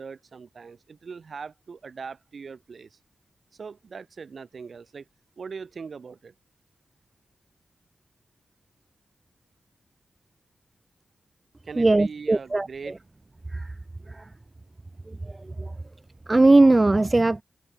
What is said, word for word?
desert sometimes. It will have to adapt to your place. So that's it, nothing else. Like, what do you think about it? Can it Yes, be uh, exactly. great? I mean, uh, as they have